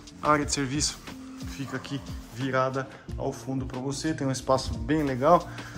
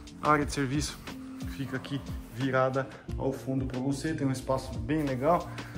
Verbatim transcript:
A área de serviço fica aqui virada ao fundo para você, tem um espaço bem legal.